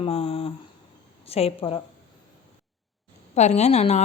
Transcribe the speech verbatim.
நம்ம செய்ய போகிறோம். பாருங்கள், நான்